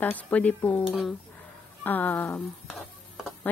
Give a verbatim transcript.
Tapos pwede pong um,